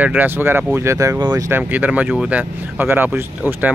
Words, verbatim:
Address वगैरह पूछ लेते हैं वो इस टाइम किधर मौजूद हैं। अगर आप उस उस टाइम